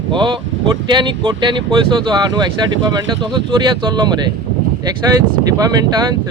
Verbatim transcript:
हो कोट्यांनी कोट्यांनी पयसो जो आहा न्हू एक्सायज डिपार्टमेंटाचो असो चोरया चल्लो मरे. एक्सायज डिपार्टमेंटान